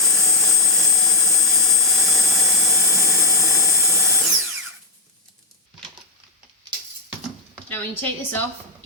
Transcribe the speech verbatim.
Now when you take this off,